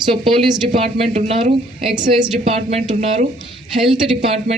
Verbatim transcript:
so police department ఉన్నారు, excise department ఉన్నారు, health department